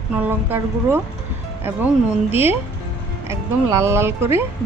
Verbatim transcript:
শুকনো লঙ্কার গুঁড়ো এবং নুন দিয়ে একদম লাল লাল করে